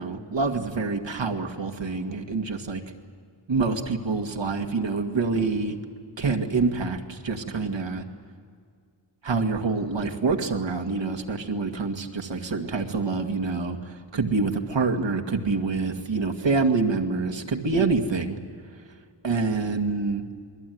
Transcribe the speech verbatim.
love is a very powerful thing in just like most people's life, you know, it really can impact just kind of how your whole life works around, you know, especially when it comes to just like certain types of love, you know, could be with a partner, could be with, you know, family members, could be anything. And